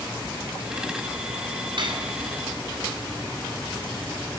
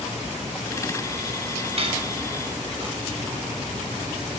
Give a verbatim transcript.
(no speech)